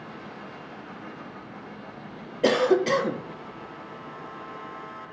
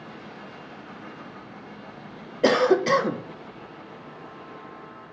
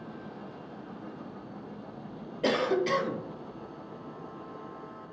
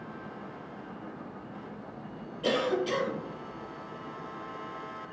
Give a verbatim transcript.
(no speech)